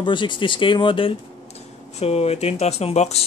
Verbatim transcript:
Number sixty scale model. So ito yung taas ng box.